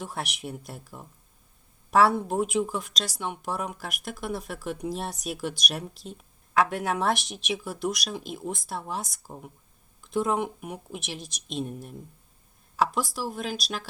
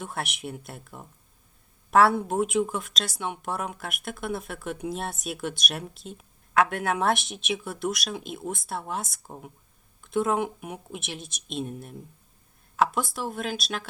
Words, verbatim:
Ducha Świętego. Pan budził go wczesną porą każdego nowego dnia z jego drzemki, aby namaścić jego duszę i usta łaską, którą mógł udzielić innym. Apostoł wręcz nakazał